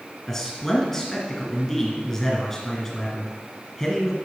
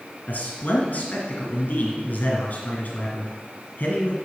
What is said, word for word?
A splendid spectacle indeed was that of our spiders' rabble, heavy with